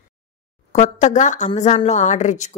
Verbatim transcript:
కొత్తగా అమెజాన్లో ఆర్డర్ ఇచ్చుకుని